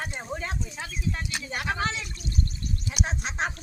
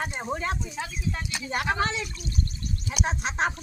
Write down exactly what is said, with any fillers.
আগে হইরা পয়সা দিছি তার জন্য জায়গা মালিক এটা ছাতা